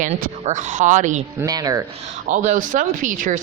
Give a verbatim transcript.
or haughty manner. Although some features